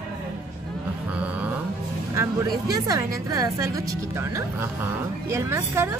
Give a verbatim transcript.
Ajá. Hamburguesas, ya saben, entradas, algo chiquito, ¿no? Ajá. Y el más caro,